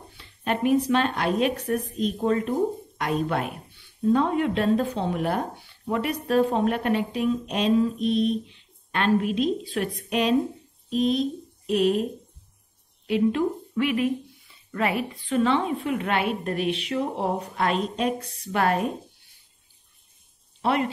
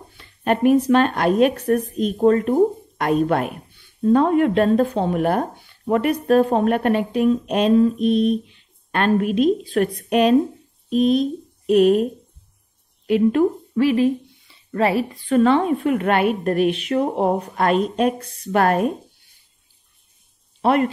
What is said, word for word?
That means my Ix is equal to Iy. Now you've done the formula. What is the formula connecting N, E and V D? So it's N, E, A into V D. Right. So now if you'll write the ratio of Ix by, or you